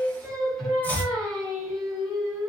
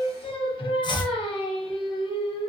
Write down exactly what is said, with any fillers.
(no speech)